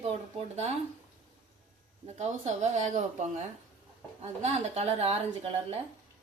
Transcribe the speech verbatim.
Powder போட்டு தான் இந்த கவுசாவை வேக வைப்பாங்க. அதுதான் அந்த கலர் ஆரஞ்சு கலரில்